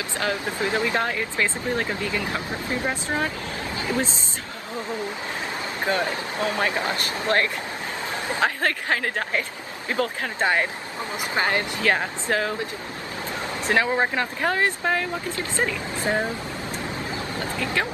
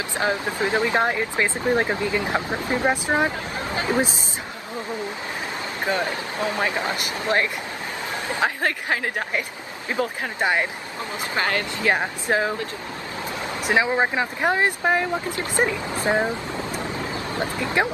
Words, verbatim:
Of the food that we got. It's basically like a vegan comfort food restaurant. It was so good. Oh my gosh. Like, I like kind of died. We both kind of died. Almost cried. Yeah, so so now we're working off the calories by walking through the city. So let's get going.